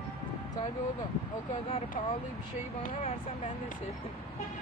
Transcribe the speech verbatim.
Tabii oğlum, o kadar pahalı bir şeyi bana versen ben de sevdim.